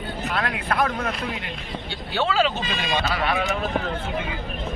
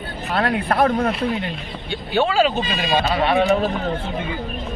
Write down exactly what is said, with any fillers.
ஆனால் நீ சாப்பிடும்போது நான் தூங்கிட்டேன். எவ்வளோ கூப்பிட்டு தெரியுமா? வேற லெவலில்